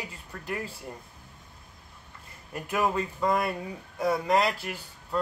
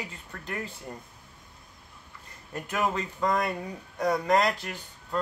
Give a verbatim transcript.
is producing until we find uh, matches